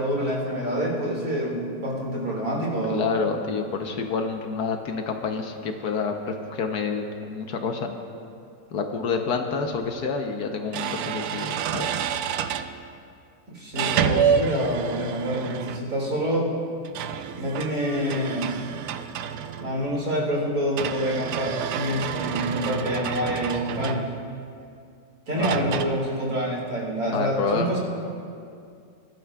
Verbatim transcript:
Las enfermedades puede ser bastante problemático. Claro, tío, por eso igual una tienda de campaña sí que pueda refugiarme de mucha cosa. La cubro de plantas o lo que sea y ya tengo un perfil. Sí, pero si estás solo, no tiene... No, no sabes, por ejemplo, dónde puede encontrar que ya no hay online. ¿Qué no hay? No podemos encontrar en esta isla. Ah,